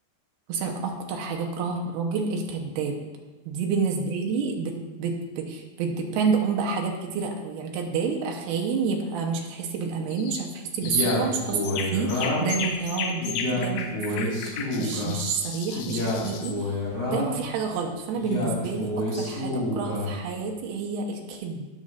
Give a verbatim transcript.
بص، انا اكتر حاجه اكرهها في الراجل الكذاب. دي بالنسبه لي بت بت بتديبند اون بقى حاجات كتيره قوي. يعني كذاب يبقى خاين، يبقى مش هتحسي بالامان، مش هتحسي بالثقه، مش هتثقي فيه. guerra, دايما هيقعد يكذب، دايما ya مش مش مش fuesluga, صريح، مش ya حقيقي. دايما fuera, في حاجه غلط. فانا بالنسبه ya لي اكتر حاجه بكرهها في fuesluga. حياتي هي الكذب.